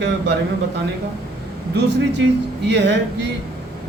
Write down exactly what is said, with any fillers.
के बारे में बताने का। दूसरी चीज़ ये है कि